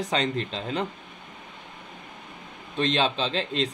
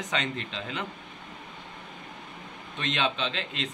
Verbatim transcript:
sine theta है ना, तो ये आपका आ गया ए